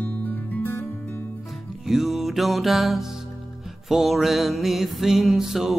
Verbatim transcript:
You don't ask for anything so